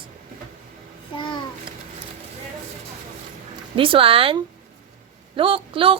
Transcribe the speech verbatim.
This one? Look, look.